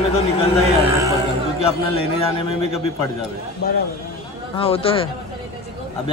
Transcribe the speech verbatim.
में तो निकलता ही है क्योंकि अपना लेने जाने में भी कभी पड़ जावे। बराबर, हाँ वो तो है।